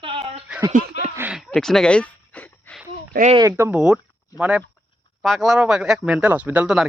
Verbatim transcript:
দেখছি না গাইস, এই একদম বহুত মানে পাগলারও পাগলা, এক মেন্টাল হসপিটাল তো না